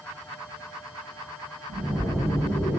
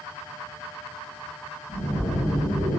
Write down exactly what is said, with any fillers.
(no speech)